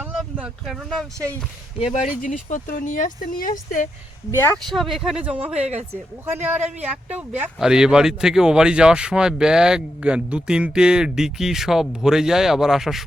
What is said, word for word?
পারলাম না, কেননা সেই এ বাড়ির জিনিসপত্র নিয়ে আসতে নিয়ে আসতে ব্যাগ সব এখানে জমা হয়ে গেছে, ওখানে আর আমি একটাও ব্যাগ। আর এ বাড়ির থেকে ও বাড়ি যাওয়ার সময় ব্যাগ দু তিনটে ডিকি সব ভরে যায়, আবার আসার